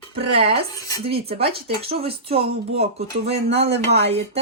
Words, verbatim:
прес. Дивіться, бачите, якщо ви з цього боку, то ви наливаєте.